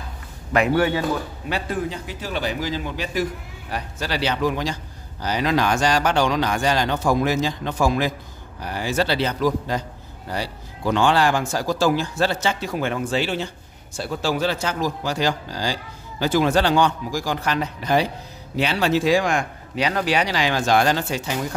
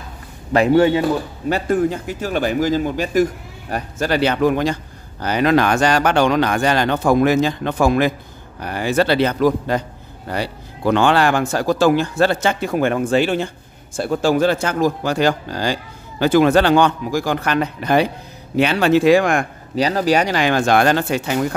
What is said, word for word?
bảy mươi nhân một mét tư nhá, kích thước là bảy mươi nhân một mét tư. Đấy, rất là đẹp luôn các nhá. Đấy, nó nở ra, bắt đầu nó nở ra là nó phồng lên nhá, nó phồng lên. Đấy, rất là đẹp luôn. Đây. Đấy, của nó là bằng sợi cốt tông nhá, rất là chắc chứ không phải là bằng giấy đâu nhá. Sợi cốt tông rất là chắc luôn, các bác thấy không? Đấy. Nói chung là rất là ngon, một cái con khăn này. Đấy. Nén mà như thế mà nén nó bé như này mà dở ra nó sẽ thành một cái khăn